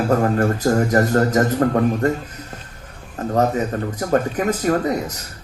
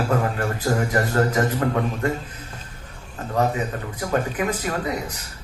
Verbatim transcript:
ஜட்ஜில் judgement பண்ணும்போது அந்த வார்த்தையை கண்டுபிடிச்சேன். பட் கெமிஸ்ட்ரி வந்து எஸ்